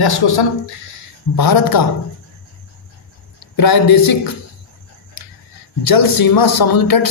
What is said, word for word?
next question, Bharat का प्रादेशिक जल सीमा समुद्र तट